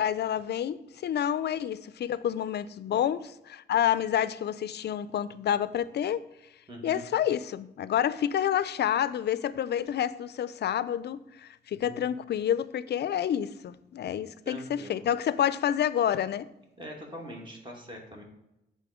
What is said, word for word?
ela vem, se não, é isso. Fica com os momentos bons, a amizade que vocês tinham enquanto dava para ter, uhum. e é só isso. Agora fica relaxado, vê se aproveita o resto do seu sábado, fica tranquilo, porque é isso. É isso que tem que ser feito. É o que você pode fazer agora, né? É, totalmente, tá certo, amigo.